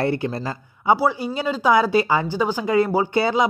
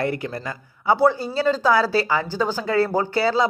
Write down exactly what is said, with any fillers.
ആയിരിക്കുമെന്ന്. അപ്പോൾ ഇങ്ങനൊരു താരത്തെ അഞ്ച് ദിവസം കഴിയുമ്പോൾ കേരള